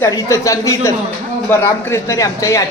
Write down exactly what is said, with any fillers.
तर इथं चांगली इथं रामकृष्णाने आमच्या या